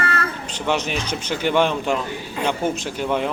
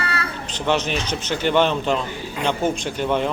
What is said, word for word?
Przeważnie jeszcze przekrywają to, na pół przekrywają.